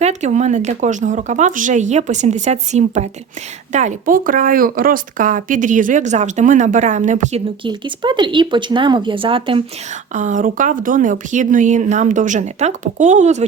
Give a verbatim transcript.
петки в мене для кожного рукава вже є по сімдесят сім петель. Далі, по краю ростка підрізу, як завжди, ми набираємо необхідну кількість петель і починаємо в'язати рукав до необхідної нам довжини. Так, по колу, звичайно.